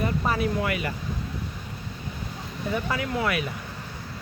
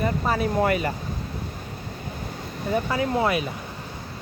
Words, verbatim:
পানি ময়লা, এটা পানি ময়লা।